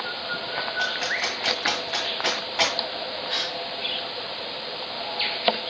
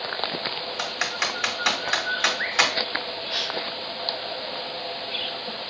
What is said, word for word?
(no speech)